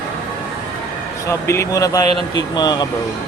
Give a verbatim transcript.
So, bili muna tayo ng cake mga kabro.